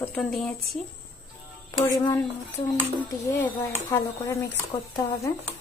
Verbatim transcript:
মতন দিয়েছি, পরিমাণ মতন দিয়ে এবার ভালো করে মিক্স করতে হবে।